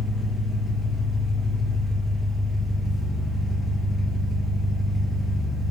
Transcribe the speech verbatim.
(no speech)